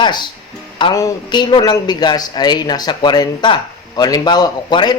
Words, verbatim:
Ang kilo ng bigas ay nasa forty o limbawa o forty